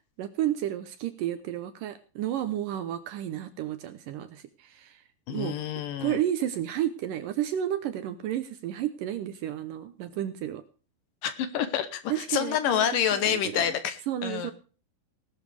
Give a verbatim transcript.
ラプンツェルを好きって言ってる若いのはもうあ若いなって思っちゃうんですよね、私。うもう、プーん。リンセスに入ってない。私の中でのプリンセスに入ってないんですよ、あの、ラプンツェルは。まあ、確かにそんなのもあるよね、みたいな。そうなんですよ。うん。